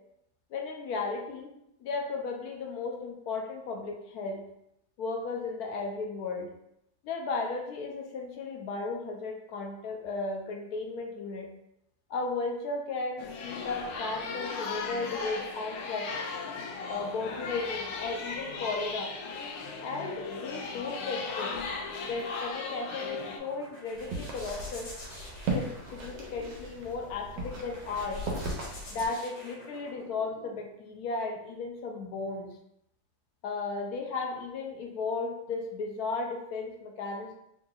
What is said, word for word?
when in reality, they are probably the most important public health workers in the alien world. Their biology is essentially biohazard cont- uh, containment unit. A vulture can heat up cancers riddled with anthrax, uh, botulism, or even cholera, and they don't get sick. Their stomach acid is so incredibly ferocious, sig- significantly more acidic than ours, that it literally dissolves the bacteria and even some bones. Uh, they have even evolved this bizarre defense mechanism